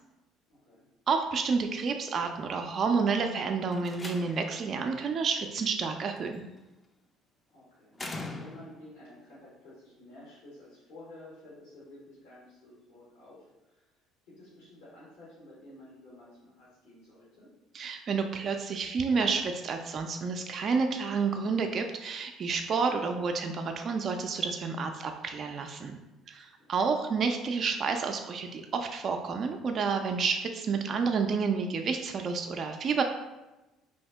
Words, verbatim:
Auch bestimmte Krebsarten oder hormonelle Veränderungen wie in den Wechseljahren können das Schwitzen stark erhöhen. Okay. Und wenn man wegen einer Krankheit plötzlich mehr schwitzt als vorher, fällt es ja wirklich gar nicht so sofort auf. Gibt es bestimmte Anzeichen, bei denen man lieber mal zum Arzt gehen sollte? Wenn du plötzlich viel mehr schwitzt als sonst und es keine klaren Gründe gibt, wie Sport oder hohe Temperaturen, solltest du das beim Arzt abklären lassen. Auch nächtliche Schweißausbrüche, die oft vorkommen, oder wenn Schwitzen mit anderen Dingen wie Gewichtsverlust oder Fieber